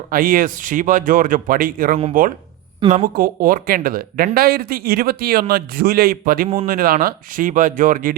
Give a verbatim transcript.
I A S Sheeba George പടി ഇറങ്ങുമ്പോൾ നമുക്ക് ഓർക്കേണ്ടത് രണ്ടായിരത്തി ഇരുപത്തിയൊന്ന് ജൂലൈ പതിമൂന്നിനാണ് ഷീബ ജോർജ്